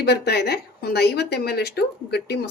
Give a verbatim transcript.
ಬರ್ತಾ ಇದೆ. ಒಂದು ಐವತ್ತು ಎಮ್ ಎಲ್ ಅಷ್ಟು ಗಟ್ಟಿ